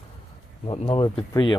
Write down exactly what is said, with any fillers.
нове підприємство.